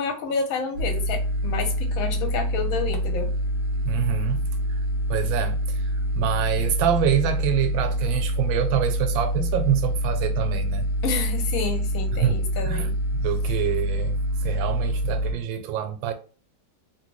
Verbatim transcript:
é a comida tailandesa, se é mais picante do que aquilo dali, entendeu? Uhum. Pois é. Mas talvez aquele prato que a gente comeu, talvez foi só a pessoa que não soube fazer também, né? Sim, sim, tem isso também. Do que ser realmente daquele jeito lá no país.